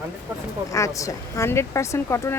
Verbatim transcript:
আচ্ছা hundred percent cotton